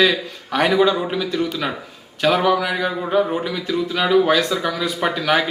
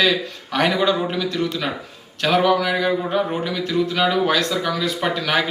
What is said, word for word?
ఆయన కూడా రోడ్ల మీద తిరుగుతున్నాడు. చంద్రబాబు నాయుడు గారు కూడా రోడ్ల మీద తిరుగుతున్నాడు. వైఎస్ఆర్ కాంగ్రెస్ పార్టీ నాయకులు